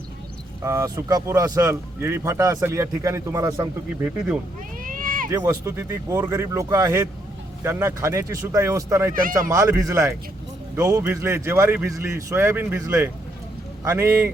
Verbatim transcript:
सुकापूर असेल, येळीफाटा असेल, या ठिकाणी तुम्हाला सांगतो की भेटी देऊन जे वस्तुस्थिती गोरगरीब लोक आहेत त्यांना खाण्याची सुद्धा व्यवस्था नाही, त्यांचा माल भिजला आहे, गहू भिजले, ज्वारी भिजली, सोयाबीन भिजले आणि